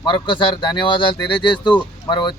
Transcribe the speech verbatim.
మరొకసారి ధన్యవాదాలు తెలియజేస్తూ మరి